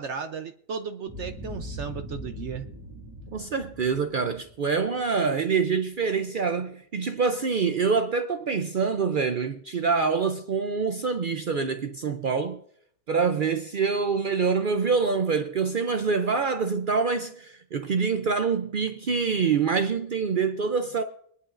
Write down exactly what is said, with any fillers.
quadrada ali, todo boteco tem um samba todo dia. Com certeza, cara. Tipo, é uma energia diferenciada. E, tipo assim, eu até tô pensando, velho, em tirar aulas com um sambista, velho, aqui de São Paulo, pra ver se eu melhoro meu violão, velho. Porque eu sei umas levadas e tal, mas eu queria entrar num pique mais de entender toda essa